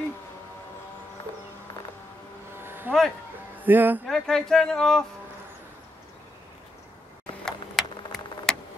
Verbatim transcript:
Right. Yeah. Yeah, okay, turn it off.